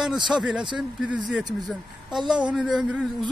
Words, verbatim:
saf eləsin, prezidentimizin. Allah onun ömrünü uzun